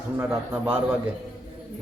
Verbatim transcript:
હમણાં રાતના બાર વાગે